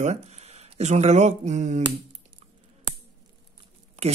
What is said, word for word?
¿eh? Es un reloj mmm,